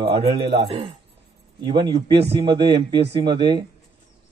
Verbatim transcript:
आढळलेला आहे. Even UPSC मध्ये एमपीएससी मध्ये